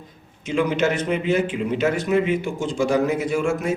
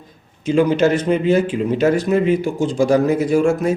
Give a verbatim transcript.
Kilometre इसमें भी है, किलोमीटर इसमें भी, तो कुछ बदलने की ज़रूरत नहीं।